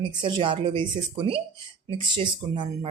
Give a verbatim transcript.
Mixer జార్లో వేసేసుకొని mix చేసుకున్నాను అనమాట.